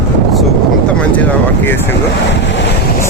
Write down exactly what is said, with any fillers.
So అంత మంచిగా work చేసిండ్రు.